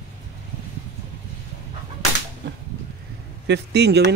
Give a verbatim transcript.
fifteen, gawin